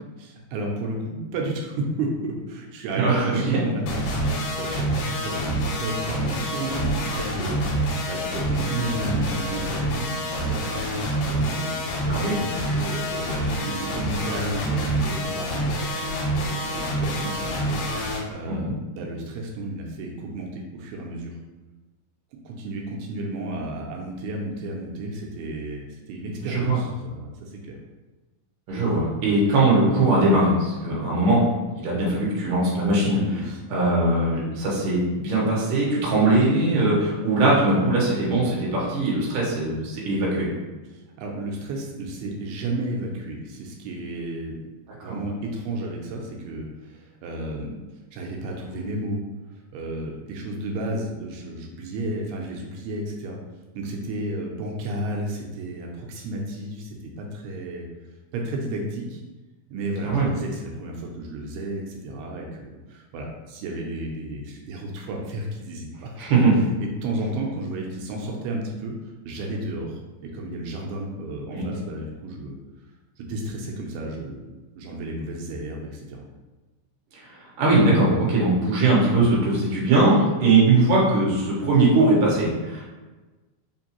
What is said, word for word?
Alors pour le coup, pas du tout. Je suis arrivé très jeune dans la team. Heu, je faisais partie de la formation, heu, avec beaucoup d'humilité. Ah oui? Heu, bah, le stress, nous, il n'a fait qu'augmenter au fur et à mesure. On continuait continuellement à à monter, à monter, à monter. C'était c'était une Je vois. expérience, ça ça c'est clair. Je vois et quand le cours a démarré, parce qu'à un moment, il a bien fallu que tu lances la machine, heu, ça s'est bien passé? Tu tremblais, heu, ou là, tout d'un coup, là, c'était bon, c'était parti et le stress, heu, s'est évacué? Alors le stress ne s'est jamais évacué. C'est ce qui est D'accord. vraiment étrange avec ça, c'est que, hem, j'arrivais pas à trouver mes mots. Heu, des choses de base, je j'oubliais, enfin je les oubliais et cetera. Donc c'était, heu, bancal, c'était approximatif, c'était pas très pas très didactique. Mais C'est voilà, je me normal. disais que c'est la première fois que je le faisais et cetera et que voilà, s'il y avait des des des retours à faire, qu'ils hésitent pas. Et de temps en temps, quand je voyais qu'ils s'en sortaient un petit peu, j'allais dehors et comme il y a le jardin, heu, en Oui. face, bah, du coup, je je déstressais comme ça, je j'enlevais les mauvaises herbes et cetera. Ah oui, d'accord, OK, donc bouger un petit peu, ça te faisait du bien et une fois que ce premier cours est passé